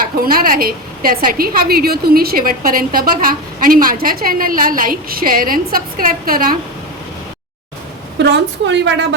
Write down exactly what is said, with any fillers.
दाखवणार आहे। त्यासाठी हा व्हिडिओ तुम्ही शेवटपर्यंत बघा आणि माझ्या चॅनलला लाईक, शेअर आणि सबस्क्राईब करा। प्रॉन्स कोळीवाडा